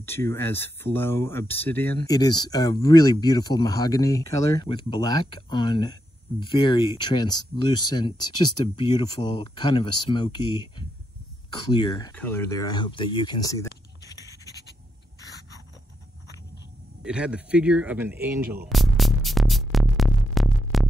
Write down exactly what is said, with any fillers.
to as Flow Obsidian. It is a really beautiful mahogany color with black on very translucent, just a beautiful kind of a smoky clear color there. I hope that you can see that. It had the figure of an angel.